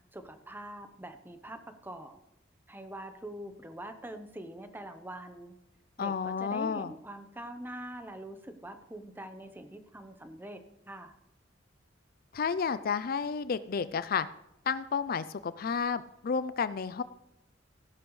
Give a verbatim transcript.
สุขภาพแบบมีภาพประกอบให้วาดรูปหรือว่าเติมสีในแต่ละวันเด็กก็จะได้เห็นความก้าวหน้าและรู้สึกว่าภูมิใจในสิ่งที่ทำสำเร็จค่ะถ้าอยากจะให้เด็กๆอะค่ะตั้งเป้าหมายสุขภาพร่วมกันในห้อง